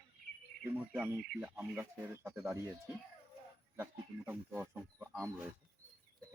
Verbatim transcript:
এই মুহূর্তে আমি একটি আম গাছের সাথে দাঁড়িয়েছি। গাছটিতে মোটামুটি অসংখ্য আম রয়েছে।